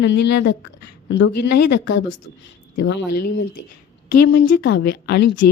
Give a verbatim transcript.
नंदिनीला धक्का दोघींनाही धक्का बसतो. तेव्हा मालिनी म्हणते, के म्हणजे काव्य आणि जे